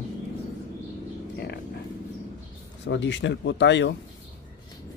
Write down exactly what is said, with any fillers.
Yan. So additional po tayo.